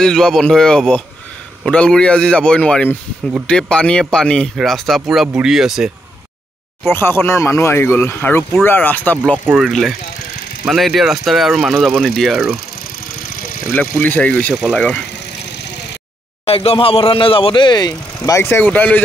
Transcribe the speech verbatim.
যোৱা বন্ধই হ'ব ওদালগুৰি আজি যাবই নোৱাৰিম গোটেই পানীয়ে পানী ৰাস্তা পুৰা বুৰি আছে প্ৰশাসনৰ মানুহ আহি গ'ল আৰু পুৰা ৰাস্তা ব্লক কৰি দিলে মানে এতিয়া ৰাস্তাৰে আৰু মানুহ যাব নিদিয়ে আৰু এইবিলাক পুলিচ আহি গৈছে কলাগৰ একদম সাৱধানে যাব দেই বাইক চাইক উঠাই লৈ